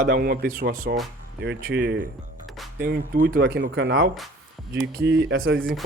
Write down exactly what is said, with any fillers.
a uma pessoa só. Eu te tenho um intuito aqui no canal de que essas informações